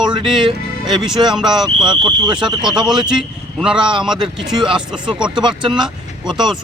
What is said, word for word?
already এ বিষয়ে আমরা কর্তৃপক্ষের সাথে কথা বলেছি, ওনারা আমাদের কিছু আশ্বস্ত করতে পারছেন না, কোথাও